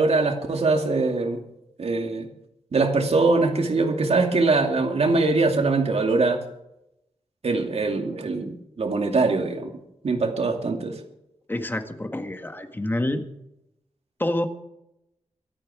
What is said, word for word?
valora las cosas eh, eh, de las personas, qué sé yo, porque sabes que la, la gran mayoría solamente valora el, el, el, lo monetario, digamos. Me impactó bastante eso. Exacto, porque al final todo